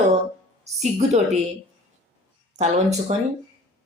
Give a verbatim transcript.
సిగ్గుతోటి తల వంచుకొని